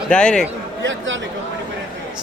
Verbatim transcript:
direct